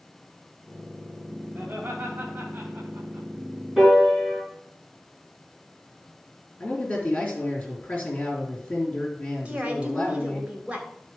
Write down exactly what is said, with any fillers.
I noted that the ice layers were pressing out of the thin dirt bands. Here, I do believe it will be wet.